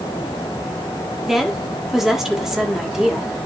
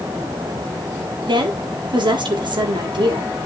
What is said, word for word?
Then, possessed with a sudden idea,